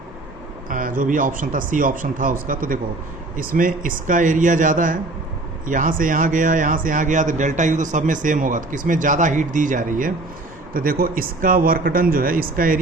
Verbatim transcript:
जो भी ऑप्शन था, सी ऑप्शन था उसका, तो देखो इसमें इसका एरिया ज़्यादा है, यहाँ से यहाँ गया, यहाँ से यहाँ गया, तो डेल्टा यू तो सब में सेम होगा, तो किसमें ज़्यादा हीट दी जा रही है, तो देखो इसका वर्क डन जो है, इसका एरिया